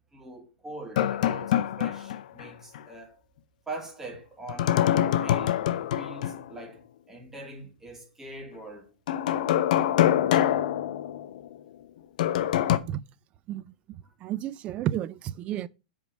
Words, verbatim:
clo- cold and also fresh makes a first step on trail feels like entering a scared world. As you shared your experience,